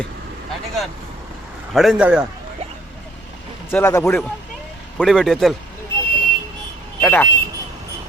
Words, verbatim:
हडेन जाऊया. चल आता पुढे पुढे भेटूया. चल टाटा.